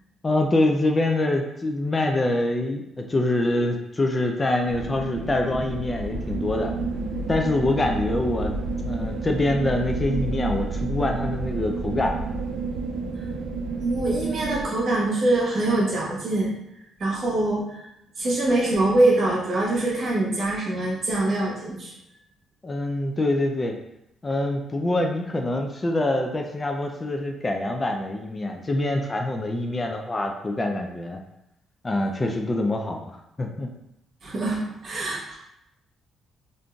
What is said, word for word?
啊，对，这边的这卖的呃就是就是在那个超市袋装意面也挺多的，但是我感觉我呃这边的那些意面我吃不惯它的那个口感。我意面的口感不是很有嚼劲，然后其实没什么味道，主要就是看你加什么酱料进去。嗯，对对对，嗯，不过你可能吃的在新加坡吃的是改良版的意面，这边传统的意面的话，口感感觉，嗯，确实不怎么好。